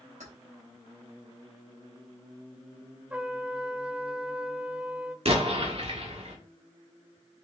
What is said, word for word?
(no speech)